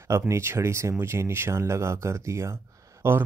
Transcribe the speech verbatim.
अपनी छड़ी से मुझे निशान लगा कर दिया और